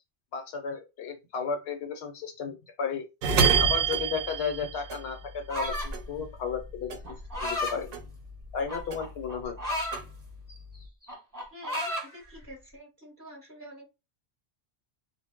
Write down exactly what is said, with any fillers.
বাচ্চাদের ভালো একটা এডুকেশন সিস্টেম দিতে পারি, আবার যদি দেখা যায় যে টাকা না থাকে তাহলে কিন্তু ভালো একটা এডুকেশন সিস্টেম দিতে পারি, তাই না? তোমার কি মনে হয়? হ্যাঁ, এটা ঠিক আছে। কিন্তু আসলে অনেক